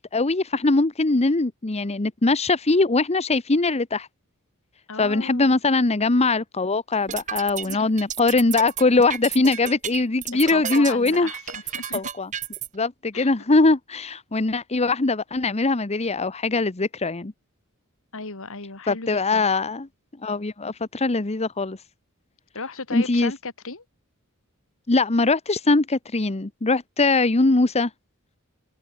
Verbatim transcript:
أوي، فإحنا ممكن نن يعني نتمشى فيه وإحنا شايفين اللي تحت. فبنحب آه. مثلًا نجمّع القواقع بقى ونقعد نقارن بقى كل واحدة فينا جابت إيه، ودي كبيرة ودي القوقعة اللي ملونة. أحسن. قوقعة، بالضبط كده. وننقي واحدة بقى نعملها ميدالية أو حاجة للذكرى يعني. أيوه، أيوه، حلو جدًا. فبتبقى آه، بيبقى فترة لذيذة خالص. رُحتوا طيب أنتِ سانت س كاترين؟ لأ، ما رُحتش سانت كاترين، رُحت عيون موسى.